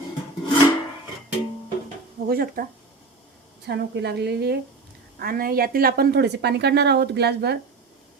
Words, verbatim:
बघू शकता छान उकळी लागलेली आहे. आणि यातील आपण थोडेसे पाणी काढणार आहोत ग्लासभर.